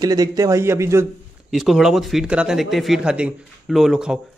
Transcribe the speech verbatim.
के लिए देखते हैं भाई, अभी जो इसको थोड़ा बहुत फीड कराते हैं, देखते हैं फीड खाते हैं। लो लो खाओ,